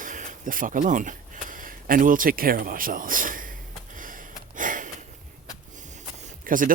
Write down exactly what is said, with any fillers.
the fuck alone. And we'll take care of ourselves. Because it